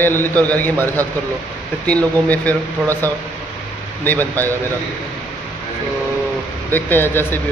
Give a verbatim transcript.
ललित और गर्गी हमारे साथ कर लो, फिर तीन लोगों में फिर थोड़ा सा नहीं बन पाएगा मेरा, तो देखते हैं जैसे भी।